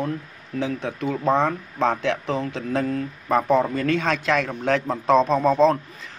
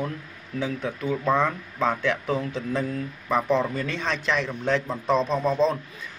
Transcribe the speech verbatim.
nâng tờ tu bán bà tẹt tôn từ nâng bà bò miền ní hai chai cầm lệch bàn to phong bong bong